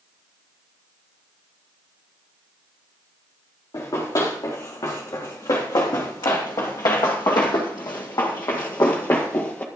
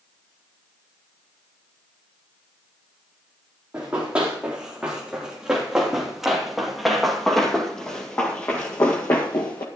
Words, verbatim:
(no speech)